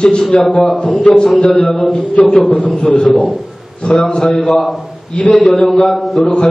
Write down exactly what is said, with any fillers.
침략과 동족 상전이라는 민족적 고통 속에서도 서양 사회가 이백여 년간 노력하여